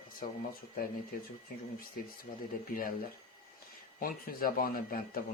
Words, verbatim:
savunma sözlərinə ehtiyac yoxdur, çünki bunu istəyir istifadə edə bilərlər. Onun üçün zəbanə bənddə bunu